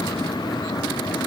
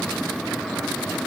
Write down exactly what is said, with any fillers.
(no speech)